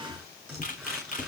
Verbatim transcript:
(no speech)